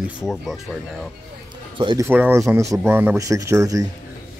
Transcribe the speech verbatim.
eighty-four bucks right now. So eighty-four dollars on this LeBron number six jersey.